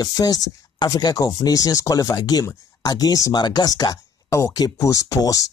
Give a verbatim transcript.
the first Africa Cup of Nations qualifier game against Madagascar at Cape Coast Sports